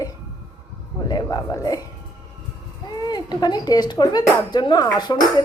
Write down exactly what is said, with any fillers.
বলে বাবালে একটুখানি টেস্ট করবে, তার জন্য আসন